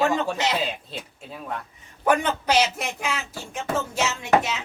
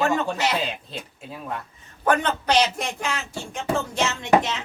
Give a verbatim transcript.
คนนกแปดเห็ดกันยังวะคนนกแปดแช่ช่างกินกับต้มยำเลยจ้ะ